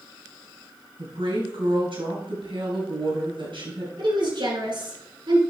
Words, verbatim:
The brave girl dropped the pail of water that she had. But he was generous and